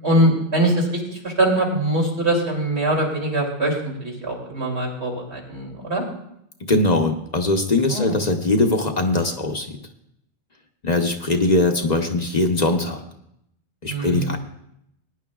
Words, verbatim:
Und wenn ich das richtig verstanden habe, musst du das ja mehr oder weniger wöchentlich auch immer mal vorbereiten, oder? Genau. Also, das Ding ist halt, dass Oh. halt jede Woche anders aussieht. Ne, also, ich predige ja zum Beispiel nicht jeden Sonntag. Ich predige Mhm. ei